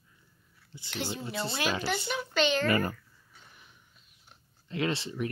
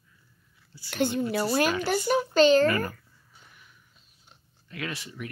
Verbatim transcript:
Let's see. Because you know him? That's not fair. No, no. I gotta read